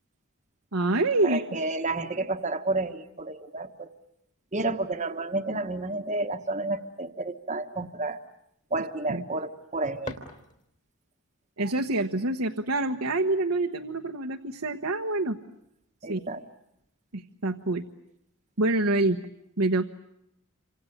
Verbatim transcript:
para Ay, que la gente que pasara por el, por el lugar, pues, viera, porque normalmente la misma gente de la zona es la que está interesada en comprar o alquilar por, por ahí mismo. eso es cierto, eso es cierto. Claro, porque, ay, mira, no, yo tengo un apartamento aquí cerca. Ah, bueno. Sí, Exacto. está cool. Bueno, Noel, me tengo